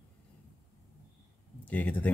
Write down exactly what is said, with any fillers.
Oke, kita tengok